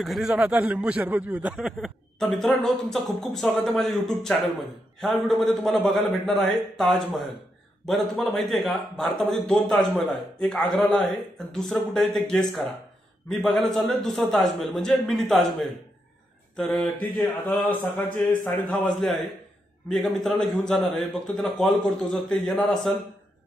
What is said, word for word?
घरी जाऊन आता लिंबू शरबत पिऊ. तर मित्रांनो, तुमचं खूप खूप स्वागत आहे माझ्या युट्यूब चॅनलमध्ये. ह्या व्हिडिओमध्ये तुम्हाला बघायला भेटणार आहे ताजमहल. बरं, तुम्हाला माहिती आहे का भारतामध्ये दोन ताजमहल आहे, एक आग्राला आहे आणि दुसरं कुठे आहे ते गेस करा. मी बघायला चाललोय दुसरा ताजमहल म्हणजे मिनी ताजमहल. तर ठीक आहे, आता सकाळचे साडे दहा वाजले आहे. मी एका मित्राला घेऊन जाणार आहे, बघतो त्याला कॉल करतो. जर ते येणार असेल